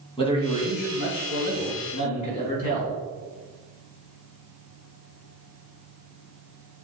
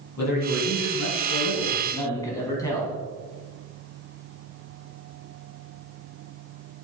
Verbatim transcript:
Whether you were injured much or little, none could ever tell.